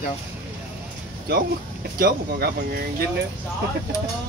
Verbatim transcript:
Sao? Trốn, trốn mà còn gặp bằng Vinh nữa.